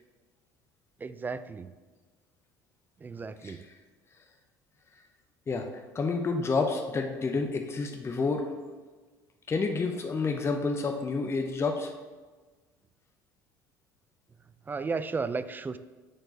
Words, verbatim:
Exactly. Exactly. Yeah, coming to jobs that didn't exist before, can you give some examples of new age jobs? Uh, yeah, sure. Like, sure.